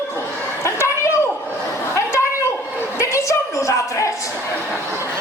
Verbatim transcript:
Antonio! Antonio! Dit is on nosaltres!